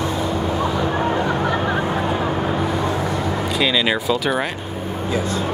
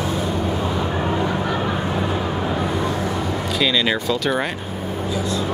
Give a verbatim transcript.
K and N air filter, right? Yes.